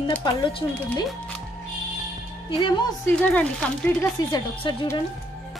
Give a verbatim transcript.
కింద పళ్ళు వచ్చి ఉంటుంది. ఇదేమో సిజర్డ్ అండి, కంప్లీట్గా సిజర్డ్. ఒకసారి చూడండి,